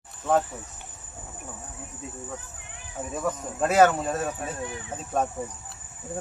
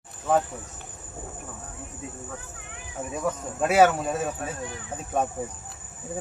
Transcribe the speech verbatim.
clock wise ఇది reverse అది reverse గడియారం ముందు ఎడదిరుగుతుంది అది క్లాక్ వైజ్